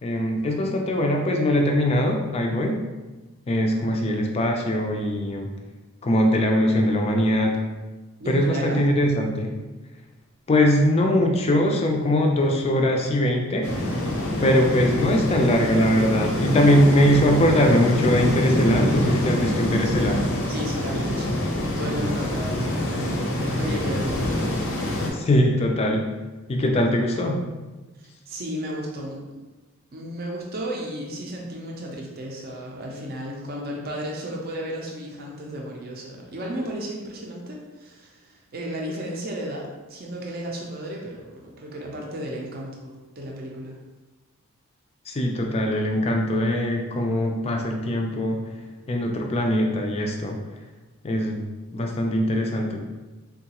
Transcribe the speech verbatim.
Em, es bastante buena, pues no la he terminado, ahí voy. Es como así el espacio y como de la evolución de la humanidad, ¿Y pero es es bastante larga? interesante. Pues no mucho, son como dos horas y veinte, pero pues no es tan larga la verdad. Y también me hizo acordar mucho de Interestelar, no sé si te has visto Interestelar. Sí, sí, también es un sueño en verdad, una película de terror. Sí, total. ¿Y qué tal te gustó? Sí, me gustó. Me gustó y sí sentí mucha tristeza al final, cuando el padre solo puede ver a su hija antes de morir. O sea, igual me pareció impresionante eh, la diferencia de edad, siendo que él era su padre, pero creo que era parte del encanto de la película. Sí, total, el encanto de cómo pasa el tiempo en otro planeta y esto es bastante interesante.